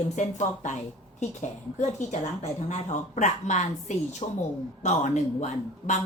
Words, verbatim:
เส้นฟอกไตที่แขนเพื่อที่จะล้างไตทางหน้าท้องประมาณสี่ชั่วโมงต่อหนึ่งวันบาง